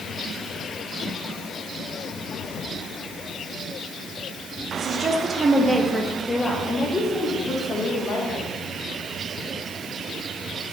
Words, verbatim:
It's just the time of day for it to clear up, and maybe some people really like it.